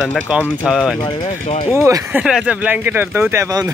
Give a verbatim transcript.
भन्दा कम छ भने ऊ रहेछ ब्ल्याङ्केटहरू त उ त्यहाँ पाउँदैन।